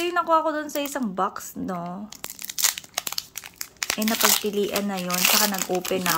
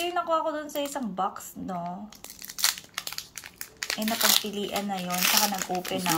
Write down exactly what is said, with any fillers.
Yung nakuha ko dun sa isang box, no? Ay, napagpilian na yun. Saka nag-open na